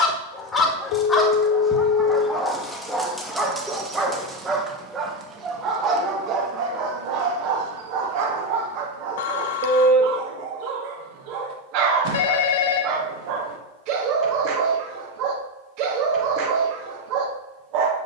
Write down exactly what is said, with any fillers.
(no speech)